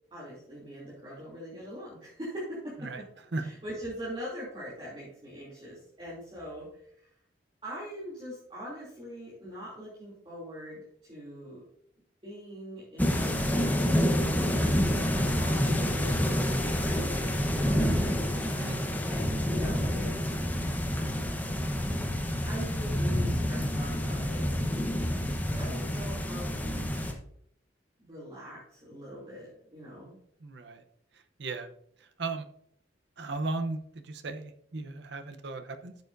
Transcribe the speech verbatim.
Honestly, me and the girl don't really get along. Right. Which is another part that makes me anxious. And so I am just honestly not looking forward to being in a relationship and she doesn't. I get really stressed out about it. So I just don't know if I can just relax a little bit, you know? Right. Yeah. Um, how long did you say you have until it happens?